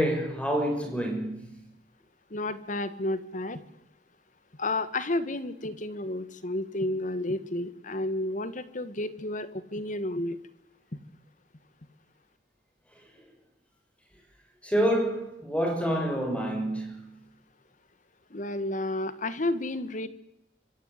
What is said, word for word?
Hey, how it's going? Not bad, not bad. Uh, I have been thinking about something uh, lately and wanted to get your opinion on it. Sure, what's on your mind? Well, uh, I have been reading